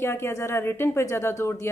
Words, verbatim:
क्या किया जा रहा है, रिटन पर ज़्यादा जोर दिया